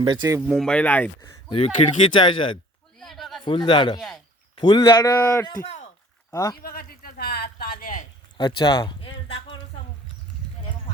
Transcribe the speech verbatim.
आंब्याचे मुंबईला आहेत खिडकीच्या ह्याच्यात फुल झाड फुल झाड हा अच्छा